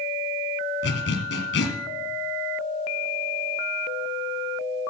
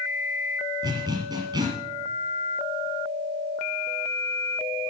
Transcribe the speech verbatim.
(no speech)